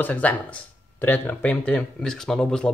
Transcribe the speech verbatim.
egzaminas. Turėtume paimti, viskas manau bus labai